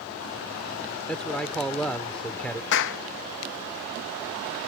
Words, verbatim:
That's what I call love, said Kadich.